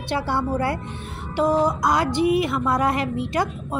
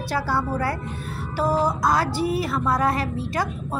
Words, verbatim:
अच्छा काम हो रहा है। तो आज ही हमारा है मीटअप और